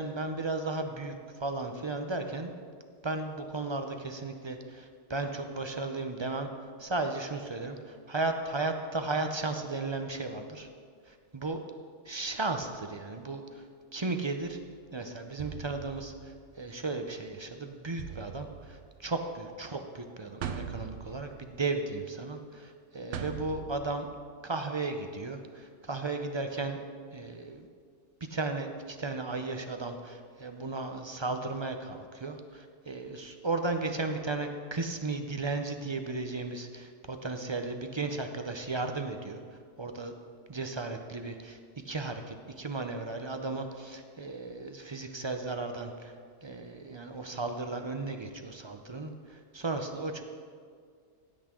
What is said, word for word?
ben biraz daha büyük falan filan derken ben bu konularda kesinlikle ben çok başarılıyım demem. Sadece şunu söylerim. Hayat, hayatta hayat şansı denilen bir şey vardır. Bu şanstır yani. Bu kimi gelir? Mesela bizim bir tanıdığımız şöyle bir şey yaşadı. Büyük bir adam. Çok büyük, çok büyük bir adam. Ekonomik olarak bir dev diyeyim sana. E, ve bu adam kahveye gidiyor. Kahveye giderken e, bir tane, iki tane ayyaş adam e, buna saldırmaya kalkıyor. E, oradan geçen bir tane kısmi dilenci diyebileceğimiz potansiyelli bir genç arkadaş yardım ediyor. Orada cesaretli bir iki hareket, iki manevrayla adamı e, fiziksel zarardan e, yani o saldırıdan önüne geçiyor saldırının. Sonrasında o